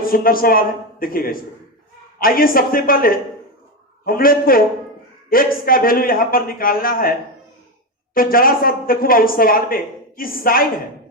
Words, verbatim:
सुंदर सवाल है, देखिएगा इसको। आइए सबसे पहले हम लोग को x का वैल्यू यहां पर निकालना है। तो जरा सा देखो उस सवाल में कि साइन है,